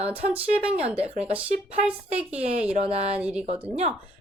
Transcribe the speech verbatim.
천칠백 년대, 그러니까 십팔 세기에 일어난 일이거든요.